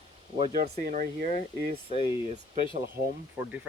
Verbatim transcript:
What you're seeing right here is a special home for different